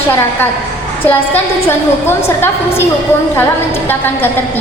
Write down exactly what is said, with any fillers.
masyarakat. Jelaskan tujuan hukum serta fungsi hukum dalam menciptakan ketertiban.